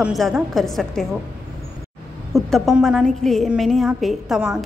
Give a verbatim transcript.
कम ज़्यादा कर सकते हो। उत्तपम बनाने के लिए मैंने यहाँ पे तवा